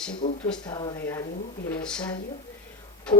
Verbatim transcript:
Según tu estado de ánimo y el ensayo,